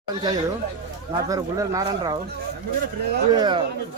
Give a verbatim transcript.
నా పేరు గుల్లెల నారాయణరావు.